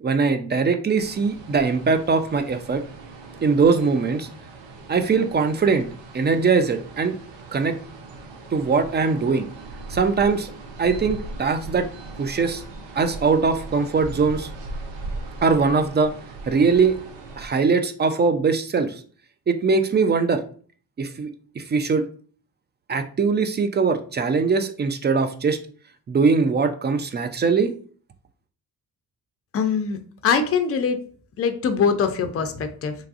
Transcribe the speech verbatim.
When I directly see the impact of my effort in those moments, I feel confident, energized, and connect to what I am doing. Sometimes I think tasks that pushes us out of comfort zones are one of the really highlights of our best selves. It makes me wonder if we, if we should actively seek our challenges instead of just doing what comes naturally. Um, I can relate like to both of your perspective.